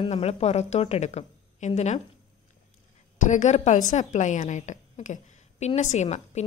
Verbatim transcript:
നമ്മൾ പുറത്തോട്ടെടുക്കും. എന്തിനാ? Trigger pulse apply ചെയ്യാനായിട്ട്. ഓക്കെ. പിന്നെ സീമ.